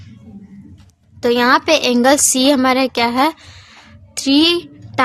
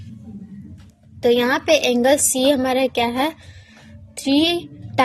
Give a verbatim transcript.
तो यहाँ पे एंगल सी हमारा क्या है, थ्री